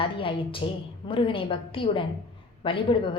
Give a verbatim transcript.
ஆதியாயிற்றே. முருகனை பக்தியுடன் வழிபடுபவர்